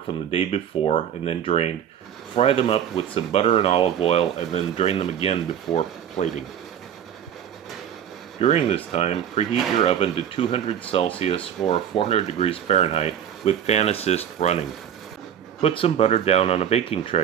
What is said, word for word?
from the day before and then drained. Fry them up with some butter and olive oil and then drain them again before plating. During this time, preheat your oven to two hundred Celsius or four hundred degrees Fahrenheit with fan assist running. Put some butter down on a baking tray.